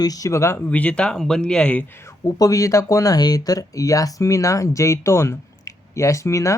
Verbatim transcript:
चोवीसची बघा विजेता बनली आहे. उपविजेता कोण आहे तर यास्मिना जैतोन यास्मिना